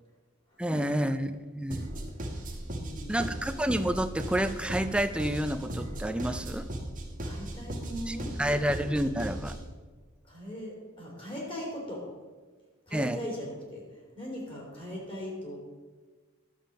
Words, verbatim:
ええええ。なんか過去に戻ってこれ変えたいというようなことってあります？変えたいもの、変えられるならば。変え、あ、変えたいこと。変えたいじええ。ゃなくて、何か変えたいと